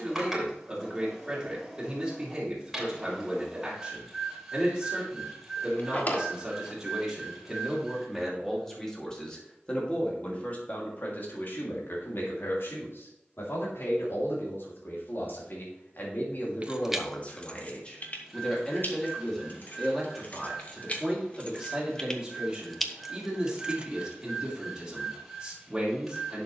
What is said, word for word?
related of the great Frederick that he misbehaved the first time he went into action, and it is certain that a novice in such a situation can no more command all his resources than a boy when first found apprentice to a shoemaker can make a pair of shoes. My father paid all the bills with great philosophy, and made me a liberal allowance for my age. With their energetic rhythm, they electrify, to the point of excited demonstration, even the sleepiest indifferentism. Swains and